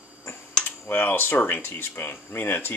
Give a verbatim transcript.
well, a serving teaspoon, meaning a teaspoon.